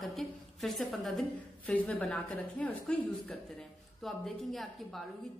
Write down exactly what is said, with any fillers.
करके फिर से पंद्रह दिन फ्रिज में बना कर रख लें और उसको यूज करते रहें, तो आप देखेंगे आपके बालों की